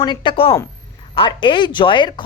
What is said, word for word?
অনেকটা কম। আর এই জয়ের